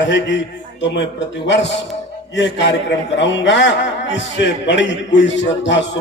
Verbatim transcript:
रहेगी तो मैं प्रतिवर्ष ये कार्यक्रम कराऊंगा। इससे बड़ी कोई श्रद्धा